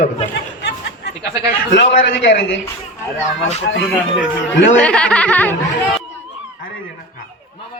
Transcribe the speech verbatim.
Love marriage की arrange आहे? अरे आम्हाला अरेंज आहे ना.